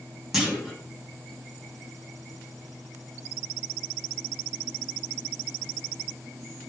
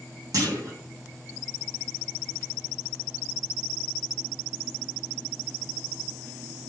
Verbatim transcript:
(no speech)